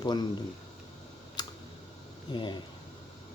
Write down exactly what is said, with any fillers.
본 예.